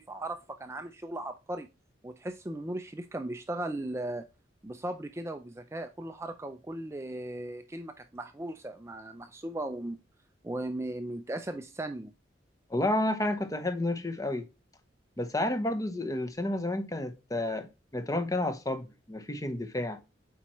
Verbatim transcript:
في عرفه كان عامل شغل عبقري، وتحس ان نور الشريف كان بيشتغل بصبر كده وبذكاء، كل حركه وكل كلمه كانت محبوسه محسوبه ومتقاسه بالثانيه. والله انا فعلا كنت بحب نور الشريف قوي، بس عارف برضو السينما زمان كانت نتران كده على الصبر، مفيش اندفاع.